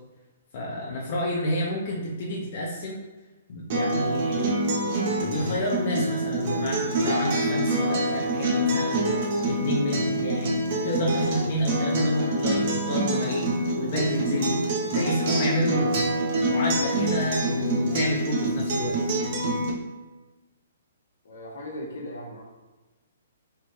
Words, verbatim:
فانا في رايي ان هي ممكن تبتدي تتقسم، يعني يخيروا الناس مثلا، بمعنى لو عندك خمسه اركان مثلا، اتنين منهم يعني تقدر تاخد اتنين او ثلاثه منهم اونلاين وتختارهم ملايين والباقي تنزل، بحيث انهم يعملوا معادله كده وتعمل كله في نفس الوقت. وحاجه زي كده يعني.